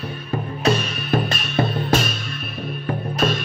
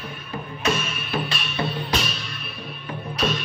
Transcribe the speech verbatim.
(no speech)